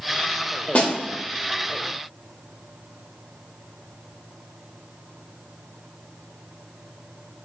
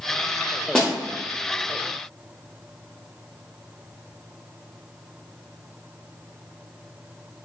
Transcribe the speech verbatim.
(no speech)